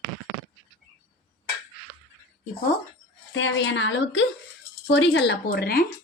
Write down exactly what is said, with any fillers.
இப்போது தேவையான அளவுக்கு பொரிகடலை போடுறேன்.